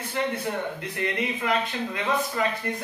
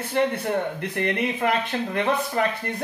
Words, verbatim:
This uh, this any fraction, reverse fraction is